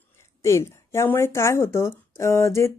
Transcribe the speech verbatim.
तेल. यामुळे काय होतं, जे